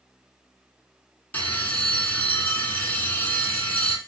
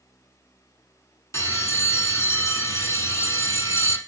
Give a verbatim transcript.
(no speech)